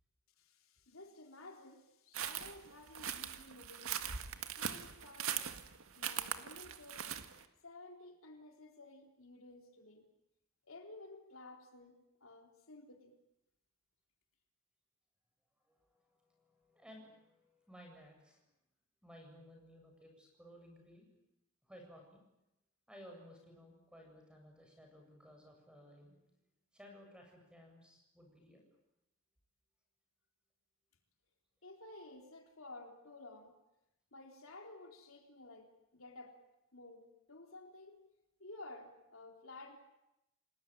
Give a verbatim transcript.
Just imagine shadows having deeply related feelings power now reinforcing seventy unnecessary evidence today. Everyone claps in uh, sympathy. And my lags, my human, you know, kept scrolling reel while walking. I almost, you know, quite with another shadow because of uh, him. Shadow traffic jams would be real. If I sit for too long, my shadow would shake me like, get up, move, do something. You are uh, flat.